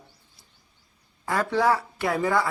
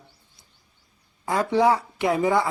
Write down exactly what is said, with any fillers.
ॲपला camera